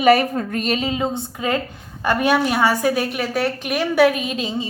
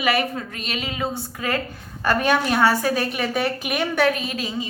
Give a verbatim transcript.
Life really looks great. अभी हम यहाँ से देख लेते हैं। Claim the reading